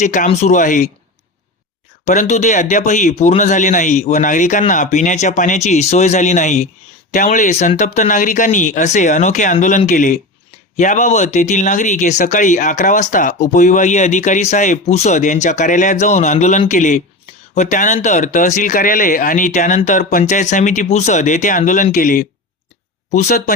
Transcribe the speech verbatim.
चे काम सुरू आहे, परंतु ते अद्यापही पूर्ण झाले नाही व नागरिकांना पिण्याच्या पाण्याची सोय झाली नाही। त्यामुळे संतप्त नागरिकांनी असे अनोखे आंदोलन केले। याबाबत तेथील नागरिक हे सकाळी अकरा वाजता उपविभागीय अधिकारी साहेब पुसद यांच्या कार्यालयात जाऊन आंदोलन केले व त्यानंतर तहसील कार्यालय आणि त्यानंतर पंचायत समिती पुसद येथे आंदोलन केले। पुसद